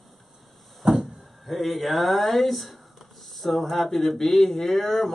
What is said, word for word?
Hey guys, so happy to be here.